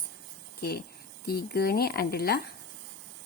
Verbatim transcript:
Okey, tiga ni adalah